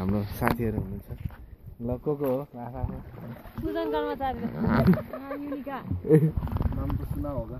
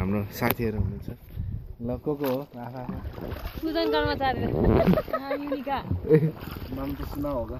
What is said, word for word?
हाम्रो साथीहरू हुनुहुन्छ ल को को हो आफा सुजन कर्मचारी युनिका नाम त सुना होगा